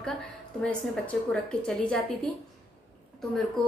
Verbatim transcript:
का, तो मैं इसमें बच्चे को रख के चली जाती थी। तो मेरे को